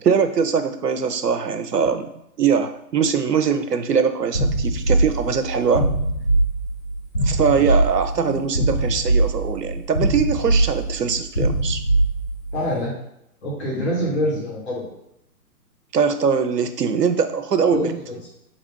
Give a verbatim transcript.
في لعبه كتير صارت كويسه الصراحه يعني ف يا موسم موسم كان في لعبه كويسه كتير، في كان في قفزات حلوه. فيا اعتقد الموسم ده ما كانش سيء اوفر اول يعني. طب ما تيجي نخش على الديفنسيف بلايرز. تعالى اوكي، دراسة بيرز طبعا. تعال اختار التيم، نبدا خد اول بيك.